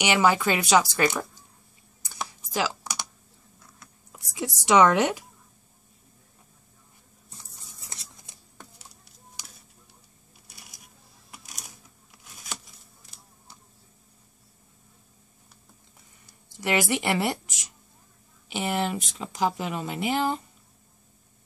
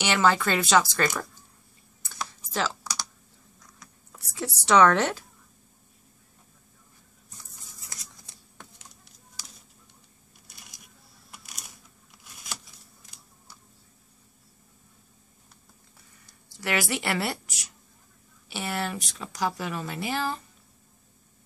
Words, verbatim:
and my Creative Shop scraper. So, let's get started. So there's the image, and I'm just going to pop that on my nail.